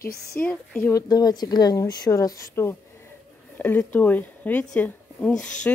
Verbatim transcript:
Все. И вот давайте глянем еще раз, что литой. Видите, не сшит.